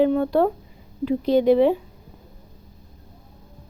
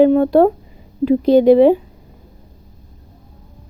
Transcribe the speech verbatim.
এর মতো ঢুকিয়ে দেবে।